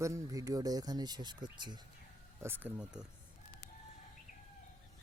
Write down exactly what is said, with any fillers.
ভিডিওটা এখানেই শেষ করছি আজকের মতো।